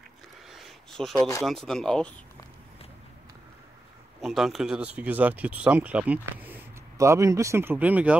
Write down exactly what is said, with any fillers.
So schaut das Ganze dann aus. Und dann könnt ihr das, wie gesagt, hier zusammenklappen. Da habe ich ein bisschen Probleme gehabt.